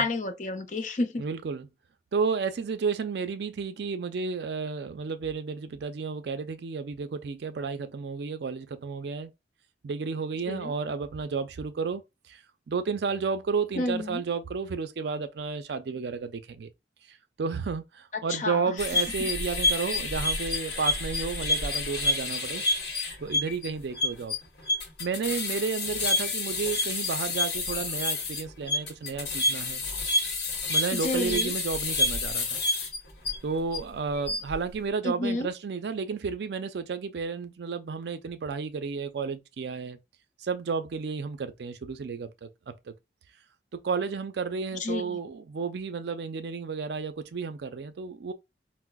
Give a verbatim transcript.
Planning होती है उनकी। बिल्कुल। तो ऐसी सिचुएशन मेरी भी थी कि मुझे अ, मतलब मेरे मेरे जो पिताजी हैं वो कह रहे थे कि अभी देखो ठीक है पढ़ाई ख़त्म हो गई है, कॉलेज ख़त्म हो गया है, डिग्री हो गई है जी। और अब अपना जॉब शुरू करो। दो तीन साल जॉब करो, तीन चार साल हुँ। जॉब करो फिर उसके बाद अपना शादी वग़ैरह का देखेंगे। तो और अच्छा। जॉब ऐसे एरिया में करो जहाँ पे पास में ही हो मतलब ज़्यादा दूर ना जाना पड़े, तो इधर ही कहीं देख लो जॉब। मैंने मेरे अंदर क्या था कि मुझे कहीं बाहर जाके थोड़ा नया एक्सपीरियंस लेना है, कुछ नया सीखना है। मतलब लोकल एरिया जी। में जॉब नहीं करना चाह रहा था। तो अ, हालाँकि मेरा हुँ, जॉब में हुँ। इंटरेस्ट नहीं था, लेकिन फिर भी मैंने सोचा कि पेरेंट्स मतलब हमने इतनी पढ़ाई करी है, कॉलेज किया है, सब जॉब के लिए ही हम करते हैं शुरू से लेकर अब तक अब तक। तो कॉलेज हम कर रहे हैं, तो जी। वो भी मतलब इंजीनियरिंग वगैरह या कुछ भी हम कर रहे हैं, तो वो